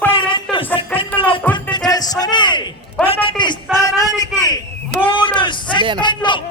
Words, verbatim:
ముప్పై రెండు సెకండ్లలో పూర్తి చేసుకుని మొదటి స్థానానికి మూడు సెకండ్లు